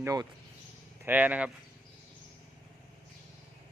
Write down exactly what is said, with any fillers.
โน้ตแท้นะครับ